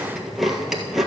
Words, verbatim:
(no speech)